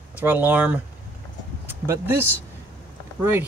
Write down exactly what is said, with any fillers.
throttle arm. But this right